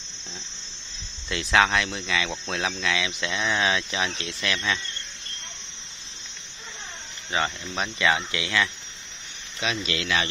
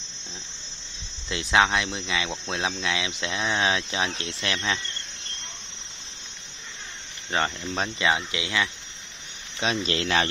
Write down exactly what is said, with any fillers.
Thì sau hai mươi ngày hoặc mười lăm ngày em sẽ cho anh chị xem ha. Rồi em mến chào anh chị ha. Có anh chị nào